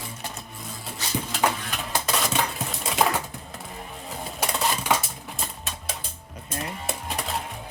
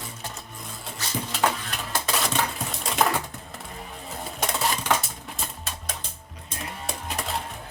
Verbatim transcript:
Okay.